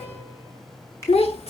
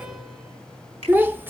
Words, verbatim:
Click.